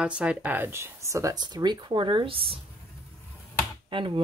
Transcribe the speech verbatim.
outside edge. So that's three quarters and one.